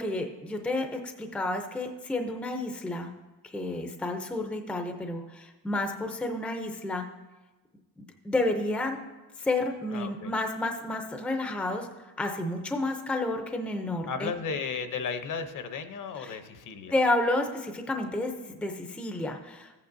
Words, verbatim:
que yo te explicaba es que siendo una isla que está al sur de Italia, pero más por ser una isla, deberían ser Ah, men- okey. más, más, más relajados. Hace mucho más calor que en el ¿Hablas norte. de de la isla de Cerdeña o de Te Sicilia? hablo específicamente de, Si- de Sicilia,